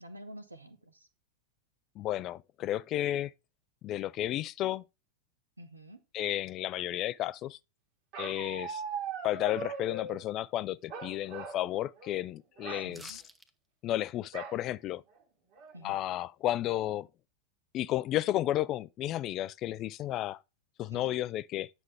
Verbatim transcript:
Dame algunos ejemplos. Bueno, creo que de lo que he visto, Ujú. en la mayoría de casos, es faltar el respeto a una persona cuando te piden un favor que les no les gusta. Por ejemplo, Ujú. ah, cuando y con yo esto concuerdo con mis amigas que les dicen a sus novios de que